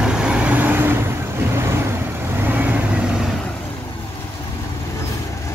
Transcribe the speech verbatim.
(no speech)